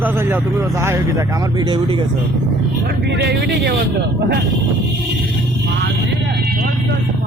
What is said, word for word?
চল যাও তুমি রোজা হাই কি দেখ আমার ভিডিও উঠে গেছে আমার ভিডিও উঠে কে বলতো